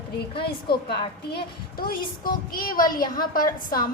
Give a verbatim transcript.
रेखा इसको काटती है तो इसको केवल यहाँ पर सामान